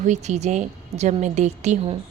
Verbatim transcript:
हुई चीज़ें जब मैं देखती हूँ